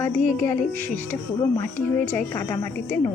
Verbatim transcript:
পা দিয়ে গেলে সিঁড়িটা পুরো মাটি হয়ে যায়, কাদা মাটিতে